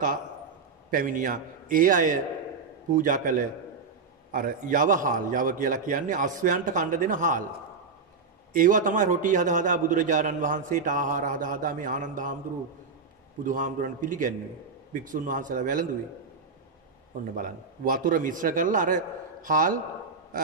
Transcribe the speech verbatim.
පැමිණියා. ඒ අය පූජා කළ අර යවහාල්, යව කියලා කියන්නේ අස්වැයන්ට කන්න දෙන හාල්. ඒවා තමයි රොටි හදා හදා බුදුරජාණන් වහන්සේට ආහාර හදා හදා මේ ආනන්ද හාමුදුරුවෝ බුදුහාමුදුරන් පිළිගන්නේ. භික්ෂුන් වහන්සේලා වැළඳුවේ. ඔන්න බලන්න. වතුර මිශ්‍ර කරලා අර හාල්